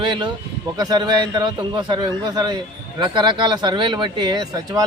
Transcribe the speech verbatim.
సర్వేలు ఒక సర్వే అయిన తర్వాత ఇంకో సర్వే ఇంకో సర్వే రకరకాల సర్వేలు బట్టి సచివాలయం